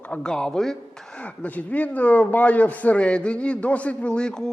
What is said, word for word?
агави, значить, він має всередині досить велику